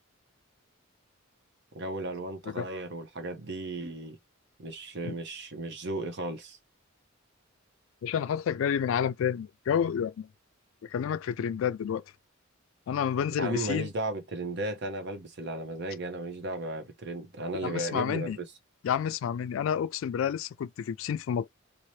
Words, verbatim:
جو الالوان حاجة. تغير والحاجات دي مش مش مش ذوقي خالص. مش انا حاسك جاي من عالم تاني جو يعني. بكلمك في ترندات دلوقتي. انا لما يا بنزل عم ماليش بسين. دعوه بالترندات، انا بلبس اللي على مزاجي، انا ماليش دعوه بالترند، انا يا اللي عم اسمع بيعجبني مني. بلبسه. يا عم اسمع مني، انا اقسم بالله لسه كنت في بسين في مطروح.